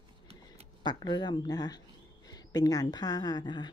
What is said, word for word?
ปักเรื่อมนะคะเป็นงานผ้านะคะ